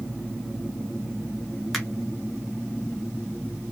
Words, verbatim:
(no speech)